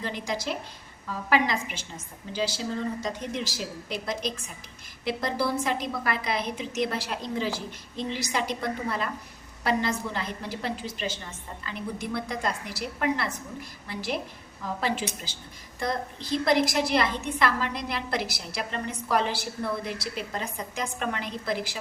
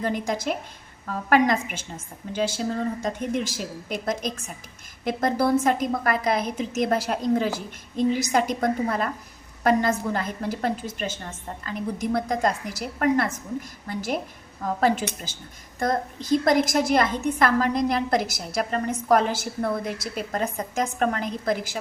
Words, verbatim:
गणिताचे पन्नास प्रश्न असतात, म्हणजे असे मिळून होतात हे दीडशे गुण पेपर एकसाठी. पेपर दोनसाठी मग काय काय आहे, तृतीय भाषा इंग्रजी, इंग्लिशसाठी पण तुम्हाला पन्नास गुण आहेत, म्हणजे पंचवीस प्रश्न असतात, आणि बुद्धिमत्ता चाचणीचे पन्नास गुण म्हणजे पंचवीस प्रश्न. तर ही परीक्षा जी आहे ती सामान्य ज्ञान परीक्षा आहे. ज्याप्रमाणे स्कॉलरशिप नवोदयचे पेपर असतात त्याचप्रमाणे ही परीक्षा